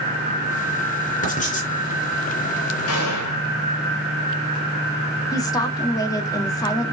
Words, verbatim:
He stopped and waited in the silent